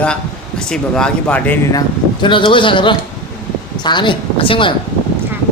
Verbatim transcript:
Kasi babaगी birthday ni na. Tuna jago sagara. Sagani, asing mayo.